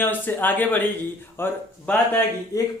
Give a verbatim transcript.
उससे आगे बढ़ेगी और बात आएगी एक